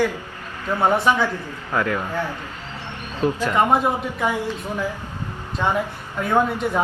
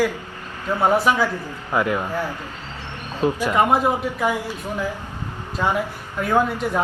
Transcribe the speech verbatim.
ते मला सांगा तिथे. अरे वा, त्या कामाच्या बाबतीत काय इश्यू नाही, छान आहे. आणि इव्हन यांचे